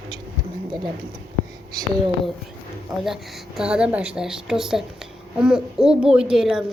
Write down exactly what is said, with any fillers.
şey olur. Orada daha da başlar. Dostlar ama o boy değil